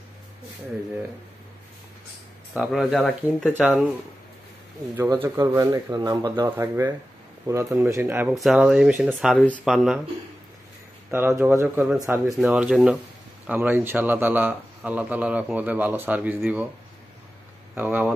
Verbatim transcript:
এই যে আপনারা যারা কিনতে চান যোগাযোগ করবেন, এখানে নাম্বার দেওয়া থাকবে। পুরাতন মেশিন এবং যারা এই মেশিনে সার্ভিস পান না তারা যোগাযোগ করবেন সার্ভিস নেওয়ার জন্য। আমরা ইনশাআল্লাহ তাআলা আল্লাহ তাআলার রহমতে ভালো সার্ভিস দিব এবং